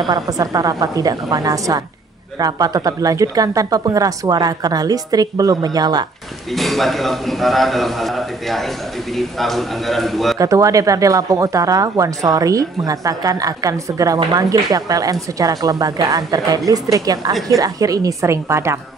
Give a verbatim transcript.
Para peserta rapat tidak kepanasan. Rapat tetap dilanjutkan tanpa pengeras suara karena listrik belum menyala. P D Bupati Lampung Utara dalam hal P P A S A P B D tahun anggaran dua. Ketua D P R D Lampung Utara, Wan Sori, mengatakan akan segera memanggil pihak P L N secara kelembagaan terkait listrik yang akhir-akhir ini sering padam.